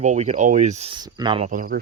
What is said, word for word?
Well, we could always mount them up on the roof.